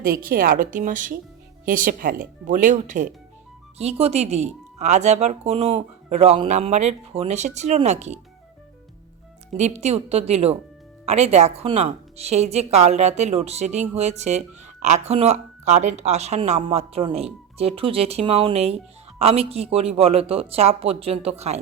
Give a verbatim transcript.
দেখে আরতি মাসি হেসে ফেলে, বলে ওঠে, কি গো দিদি, আজ আবার কোনো রং নাম্বারের ফোন এসেছিল নাকি? দীপ্তি উত্তর দিল, আরে দেখো না, সেই যে কাল রাতে লোডশেডিং হয়েছে, এখনও কারেন্ট আসার নামমাত্র নেই, জেঠু জেঠিমাও নেই। আমি কি করি বলো তো, চা পর্যন্ত খাই